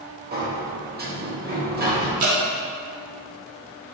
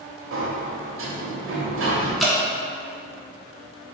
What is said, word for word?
(no speech)